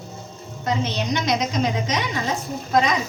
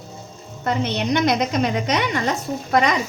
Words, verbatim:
பாருங்கள், எண்ணெய் மிதக்க மிதக்க நல்லா சூப்பராக இருக்குது.